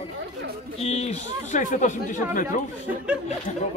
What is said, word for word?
i sześćset osiemdziesiąt metrów.